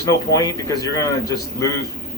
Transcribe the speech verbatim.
There's no point because you're gonna just lose